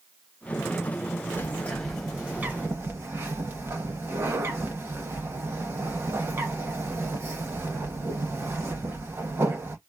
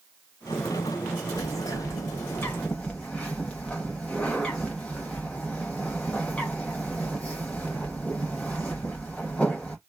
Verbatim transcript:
(no speech)